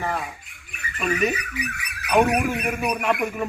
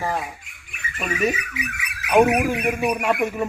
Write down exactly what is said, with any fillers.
நான் சொல்லி அவர் ஊர் இங்கேருந்து ஒரு நாற்பது கிலோமீட்டர்